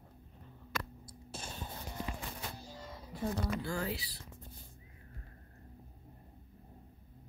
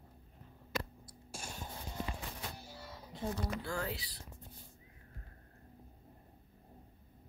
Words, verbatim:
Nice.